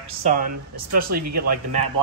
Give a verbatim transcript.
sun, especially if you get like the matte black.